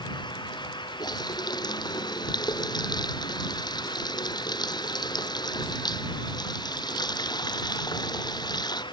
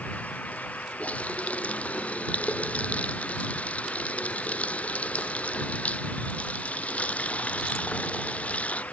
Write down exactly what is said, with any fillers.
(no speech)